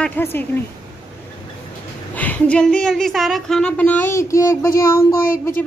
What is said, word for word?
आटा सेकने, जल्दी जल्दी सारा खाना बनाई कि एक बजे आऊँगा, एक बजे